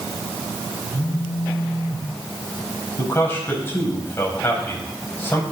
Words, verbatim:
Lukashka too felt happy. Something